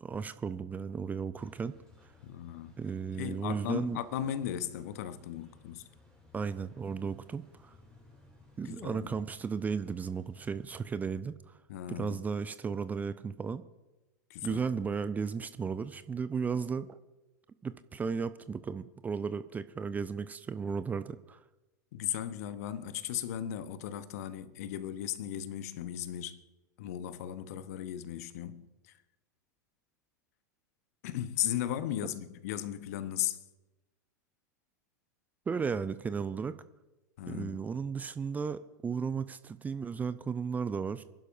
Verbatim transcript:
aşık oldum yani oraya okurken. Ha. Ee, Şey, o Adnan, yüzden Adnan Menderes'te o tarafta mı okudunuz? aynen orada okudum. Güzel. Ana kampüste de değildi bizim okul, şey Söke'deydi. Ha, Biraz daha işte oralara yakın falan. güzel. Güzeldi, bayağı gezmiştim oraları. Şimdi bu yazda bir plan yaptım, bakalım oraları tekrar gezmek istiyorum oralarda. Güzel güzel. Ben açıkçası ben de o tarafta hani Ege bölgesinde gezmeyi düşünüyorum. İzmir, Muğla falan o taraflara gezmeyi düşünüyorum. Sizin de var mı yaz, yazın bir planınız? Böyle yani genel olarak. Ee, Ha. Onun dışında uğramak istediğim özel konumlar da var.